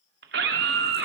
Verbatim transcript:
(no speech)